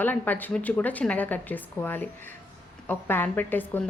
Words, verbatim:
And పచ్చిమిర్చి కూడా చిన్నగా కట్ చేసుకోవాలి. ఒక ప్యాన్ పెట్టేసుకుందాం.